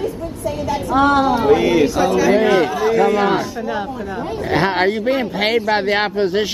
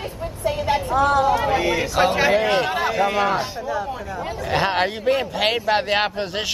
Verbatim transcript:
He's been saying that to me. Oh, please, please, come on. Are you being paid by the opposition?